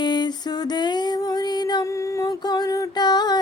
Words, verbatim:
యేసుదేవుని నమ్ముకొనుట